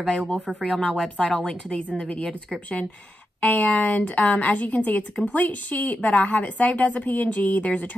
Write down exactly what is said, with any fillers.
available for free on my website. I'll link to these in the video description. And um, as you can see, it's a complete sheet, but I have it saved as a P N G. There's a